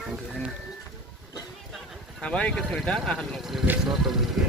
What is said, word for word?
Habay ka sultan ahal mo.